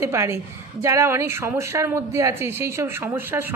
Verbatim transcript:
পারে। যারা অনেক সমস্যার মধ্যে আছে সেই সব সমস্যার